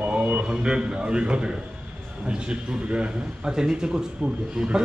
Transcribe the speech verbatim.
और हंड्रेड अभी घट गए, नीचे टूट गए हैं। अच्छा, नीचे कुछ टूट गए।